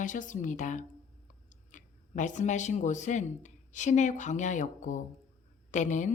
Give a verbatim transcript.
하셨습니다. 말씀하신 곳은 신의 광야였고 때는